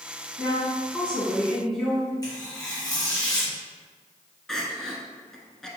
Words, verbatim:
Now, possibly in your